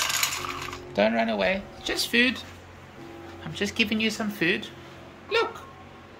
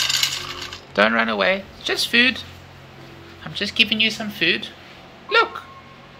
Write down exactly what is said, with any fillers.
Don't run away. Just food. I'm just giving you some food. Look.